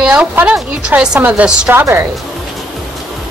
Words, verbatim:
Why don't you try some of this strawberry?